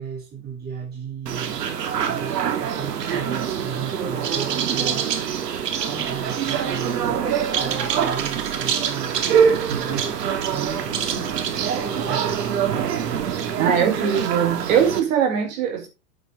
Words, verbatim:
Isso do dia a dia, é como tu falou, assim, a gente poder ter uma ideia de como que vai funcionar cada país, cada cidade, Ah, eu, eu sinceramente